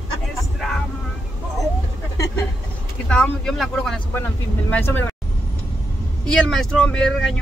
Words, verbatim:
Maestra. Que estaba, yo me la acuerdo con eso. Bueno, en fin, el maestro me regañó. Y el maestro me regañó